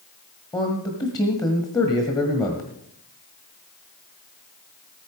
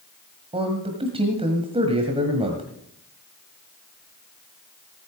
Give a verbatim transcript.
On the fifteenth and thirtieth of every month.